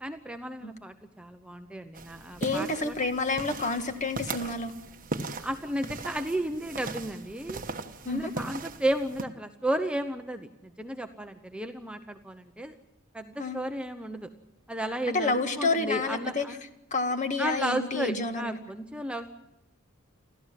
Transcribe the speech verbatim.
కానీ 'ప్రేమాలయంలో' పాటలు చాలా బావుంటాయండి. నా ఆ పాట ఏంటసలు కూడా 'ప్రేమాలయంలో' కాన్సెప్ట్ ఏంటి సినిమాలో? అసలు నిజంగా అది హిందీ డబ్బింగ్ అండి. హుహు. ఇందులో కాన్సెప్ట్ ఏమి ఉండదసల. స్టోరీ ఏమి ఉండదది. నిజంగా చెప్పాలంటే, రియల్‌గా మాట్లాడుకోవాలంటే పెద్ద హ్మ్. స్టోరీ ఏమి ఉండదు. అది అలా అంటే ఏదో లవ్ నడుస్తూ ఉంటుంది. స్టోరీనా? అందులో లేకపోతే ఆ! ఆ! కామెడీయా లవ్ ఏంటి? స్టోరీ. ఆ! జోనరా? కొంచెం లవ్